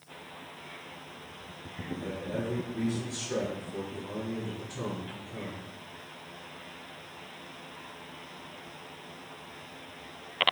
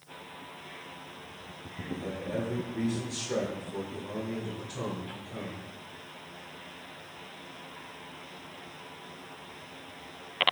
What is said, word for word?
and that every reason struck for the army of the Potomac to come.